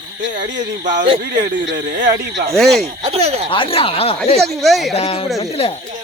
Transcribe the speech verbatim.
ஏய் அடியாதீங்க பா வீடியோ எடுக்கறாரு ஏய் அடிப்பா ஏய் அடிடா அடிக்காதீங்க ஏய் அடிக்க கூடாது